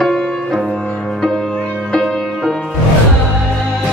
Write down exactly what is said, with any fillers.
(no speech)